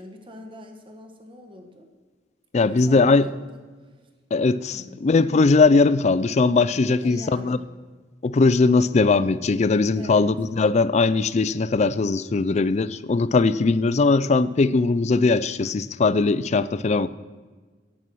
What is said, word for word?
Bir tane daha insan alsa ne olurdu? Ya Çok bizde ay mantıklı. evet ve projeler yarım kaldı. Şu an başlayacak E insanlar yani. o projeleri nasıl devam edecek ya da bizim Evet. kaldığımız yerden aynı işleyişi ne kadar hızlı sürdürebilir? Onu tabii ki bilmiyoruz ama şu an pek umurumuzda değil açıkçası. İstifadeli iki hafta falan oldu.